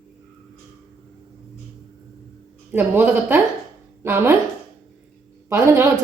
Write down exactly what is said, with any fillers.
இந்த மோதகத்தை நாம் பதினஞ்சு நாள் வச்சு